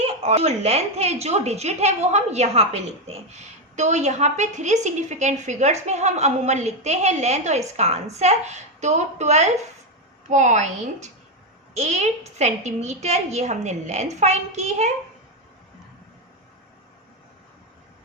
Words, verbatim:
और जो लेंथ है, जो डिजिट है, वो हम यहाँ पे लिखते हैं। तो यहाँ पे थ्री सिग्निफिकेंट फिगर्स में हम अमूमन लिखते हैं लेंथ और इसका आंसर। तो ट्वेल्व पॉइंट एट सेंटीमीटर ये हमने लेंथ फाइंड की है।